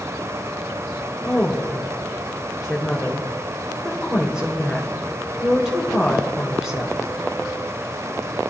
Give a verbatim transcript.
"Oh," said Mother, "not quite so bad. You're too hard on yourself."